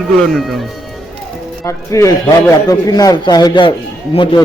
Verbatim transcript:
kilometre factory সব এত কিনার চাহিদার মধ্যে